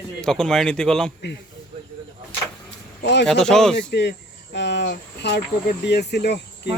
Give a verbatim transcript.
তখন মায়ের নীতি করলাম এত সহজ হার্ড পকেট দিয়েছিল।